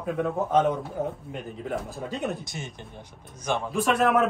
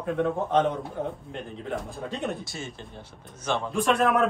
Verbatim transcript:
अपने बहनों को ऑल ओवर में देंगे बिला मसला, ठीक है ना जी? ठीक है जी। दूसरा चैनल हमारा